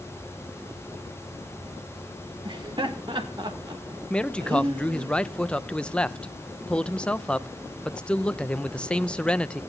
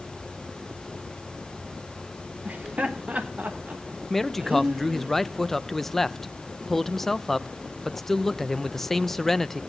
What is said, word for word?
Merjikov drew his right foot up to his left, pulled himself up, but still looked at him with the same serenity.